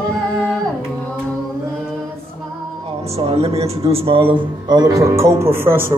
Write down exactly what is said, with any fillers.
Uh, so let me introduce my other, other co-professor.